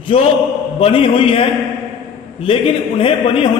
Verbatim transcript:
जो बनी हुई है, लेकिन उन्हें बनी होने